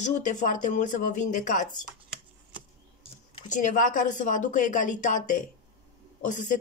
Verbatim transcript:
ajute foarte mult să vă vindecați. Cu cineva care o să vă aducă egalitate. O să se